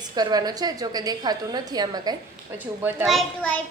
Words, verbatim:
કરવાનો છે, જો કે દેખાતું નથી આમાં કાંઈ, પછી હું બતાવું.